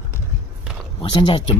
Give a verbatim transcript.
我现在准